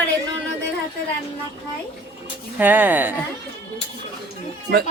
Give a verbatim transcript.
ননদের হাতে রান্না খাই। হ্যাঁ।